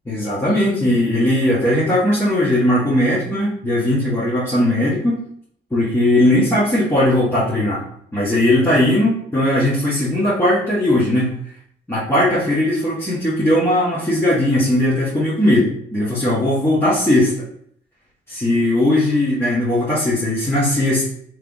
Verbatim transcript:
Exatamente. E ele, até a gente tava conversando hoje, ele marcou o médico, né? Dia vinte agora ele vai passar no médico, porque ele nem sabe se ele pode voltar a treinar. Mas aí ele tá indo, então a gente foi segunda, quarta e hoje, né? Na quarta-feira ele falou que sentiu que deu uma, uma fisgadinha, assim, ele até ficou meio com medo. Daí ele falou assim, ó, vou voltar sexta. Se hoje, né, eu vou voltar sexta. Aí se na sexta